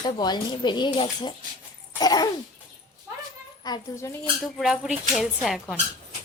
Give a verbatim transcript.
একটা বল নিয়ে বেরিয়ে গেছে আর দুজনে কিন্তু পুরাপুরি খেলছে এখন।